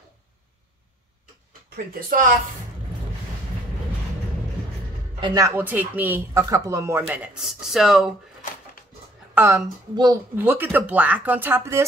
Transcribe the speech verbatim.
print this off, and that will take me a couple of more minutes. So um, we'll look at the black on top of this.